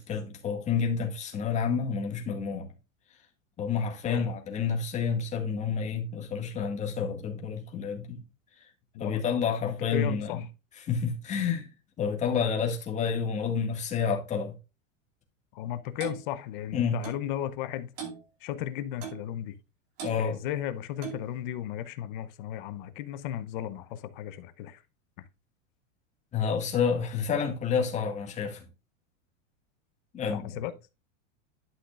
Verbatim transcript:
كانوا متفوقين جدا في الثانوية العامة وما جابوش مجموع. وهم حرفيا معقدين نفسيا بسبب إن هم إيه مدخلوش لهندسة ولا طب ولا الكليات دي. فبيطلع حرفيا حرفيا صح. فبيطلع غلاسته بقى إيه ومرض النفسية على الطلبة. هو منطقيا صح، لان بتاع مم. علوم دوت واحد شاطر جدا في العلوم دي. اه. ازاي هيبقى شاطر في العلوم دي وما جابش مجموع في ثانويه عامه؟ اكيد مثلا اتظلم او حصل حاجه شبه كده. آه، بس فعلا كلية صعبة أنا شايفها. بتاع يعني. حاسبات.